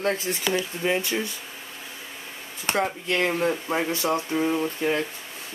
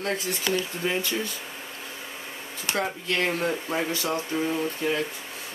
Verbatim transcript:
Next is Kinect Adventures. It's a crappy game that Microsoft threw in with Kinect.